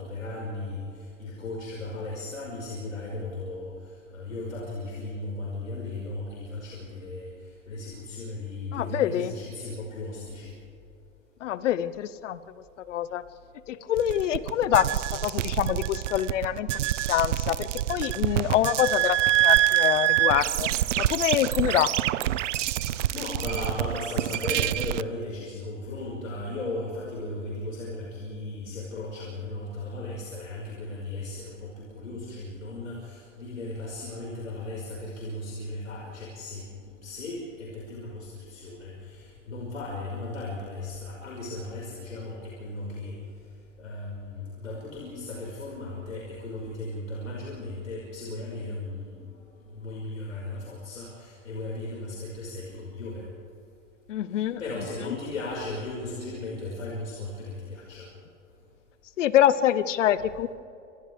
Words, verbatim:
Per anni il coach da palestra mi segue da remoto. Io infatti mi filmo quando mi alleno e gli faccio vedere l'esecuzione di, Ah, di alcuni vedi? esercizi un po' più ostici. Ah, vedi, interessante questa cosa. E come, e come va questa cosa, diciamo, di questo allenamento a distanza? Perché poi mh, ho una cosa da raccontarti a riguardo. Ma come, come va? No, va va abbastanza bene, poi ovviamente ci si confronta. Io infatti quello che dico sempre a chi si approccia per la prima volta alla palestra è anche quella di essere un po' più curioso, cioè di non vivere passivamente la palestra perché lo si deve fare, cioè se, se è per te una costrizione, non fare, non andare in palestra, anche se la palestra diciamo è quello che ehm, dal punto di vista performante è quello che ti aiuta maggiormente se vuoi avere un, vuoi migliorare la forza e vuoi avere un aspetto estetico migliore. Mhm, Però se non mhm. ti piace, il mio suggerimento è fare uno sport che ti piaccia. Sì, però sai che c'è, che comunque